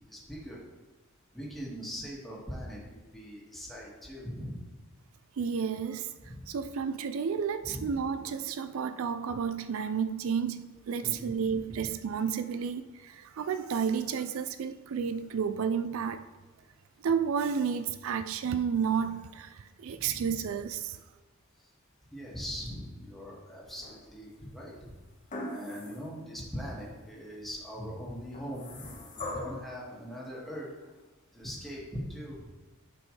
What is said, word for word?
is bigger. We can save our planet if we decide to. Yes, so from today, let's not just about talk about climate change, let's live responsibly. Our daily choices will create global impact. The world needs action, not excuses. Yes, you're absolutely right. And you know, this planet is our only home. We don't have another Earth to escape to.